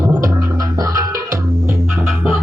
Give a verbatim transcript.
(no speech)